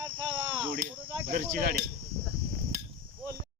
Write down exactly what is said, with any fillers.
जोडी घरची गाडी.